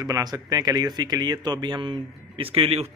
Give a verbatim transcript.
बना सकते हैं कैलीग्राफी के लिए। तो अभी हम इसके लिए